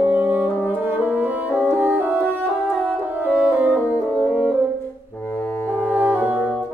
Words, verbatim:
(no speech)